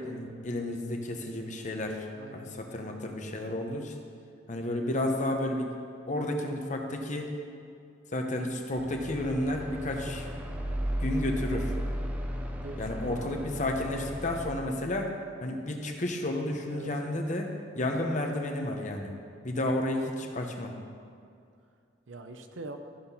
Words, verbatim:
elinizde kesici bir şeyler, hani satır matır bir şeyler olduğu için hani böyle biraz daha böyle bir oradaki mutfaktaki zaten stoktaki ürünler birkaç gün götürür. Yani ortalık bir sakinleştikten sonra mesela hani bir çıkış yolu düşüneceğinde de yangın merdiveni var yani. Bir daha orayı hiç açma. Ya işte ya